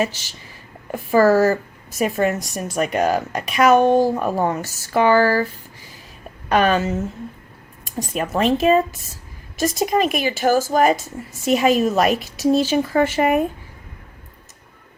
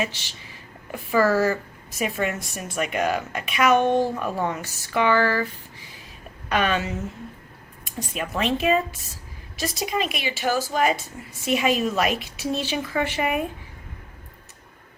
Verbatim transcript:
for, say for instance, like a, a cowl, a long scarf, um, let's see, a blanket, just to kind of get your toes wet, see how you like to niche and crochet.